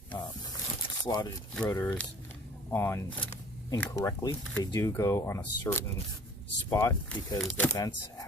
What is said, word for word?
um, slotted rotors on incorrectly. They do go on a certain spot because the vents